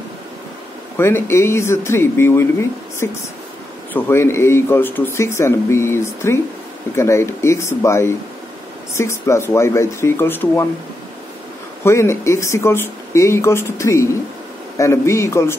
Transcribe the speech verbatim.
When A is three, B will be six. So when A equals to six and B is three, you can write x by six plus y by three equals to one. When x equals A equals to three and B equals